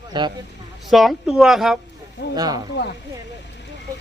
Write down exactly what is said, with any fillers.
ครับสองตัวครับสองตัว